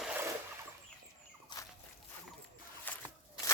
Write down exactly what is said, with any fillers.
(no speech)